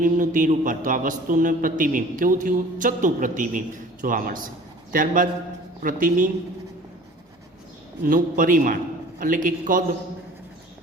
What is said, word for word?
પ્રતિબિંબનું તીર ઉપર તો આ વસ્તુનું પ્રતિબિંબ કેવું થયું? ચત્તુ પ્રતિબિંબ જોવા મળશે. ત્યારબાદ પ્રતિબિંબનું પરિમાણ એટલે કે કદ